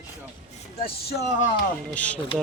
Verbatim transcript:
দেড়শো দেড়শো